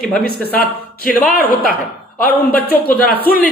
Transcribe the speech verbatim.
कि भविष्य के साथ खिलवाड़ होता है। और उन बच्चों को जरा सुन लीजिए।